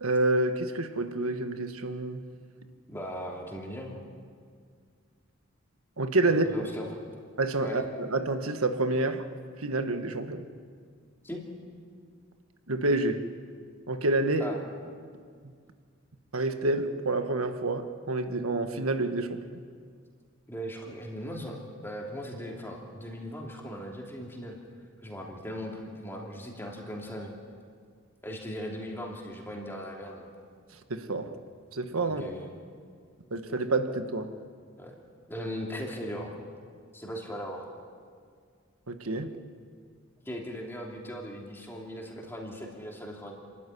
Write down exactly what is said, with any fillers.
Euh, qu'est-ce que je pourrais te poser comme question? Bah, à ton manière. En quelle année Euh, c'était en- atteint- Ouais. atteint-il sa première finale de Ligue des Champions? Qui? Le P S G. En quelle année Ah, arrive-t-elle pour la première fois en, Ligue des- en finale de Ligue des Champions? bah, je, crois- je me demande, si on- bah, pour moi c'était enfin, deux mille vingt, mais je crois qu'on en a déjà fait une finale. Je me rappelle tellement plus. Je, me rappelle- je sais qu'il y a un truc comme ça. Mais... Ah, je te dirais deux mille vingt parce que j'ai pas envie de dire la merde. C'est fort. C'est fort, Ok, non? ok. Il ne fallait pas douter de toi. Ouais. Là, j'en ai une très très dure. Je sais pas si tu vas l'avoir. Ok. Qui a été le meilleur buteur de l'édition mille neuf cent quatre-vingt-dix-sept mille neuf cent quatre-vingt-dix?